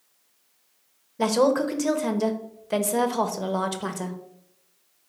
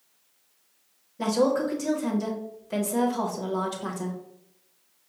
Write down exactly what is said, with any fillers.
Let all cook until tender, then serve hot on a large platter.